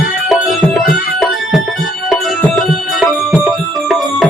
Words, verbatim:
(no speech)